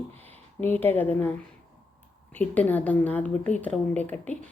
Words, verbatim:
ನೀಟಾಗಿ ಅದನ್ನು ಹಿಟ್ಟನ್ನು ಅದನ್ನು ನಾದ್ಬಿಟ್ಟು ಈ ಥರ ಉಂಡೆ ಕಟ್ಟಿ